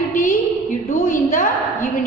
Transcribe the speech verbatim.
activity you do in the evening.